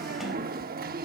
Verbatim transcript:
(no speech)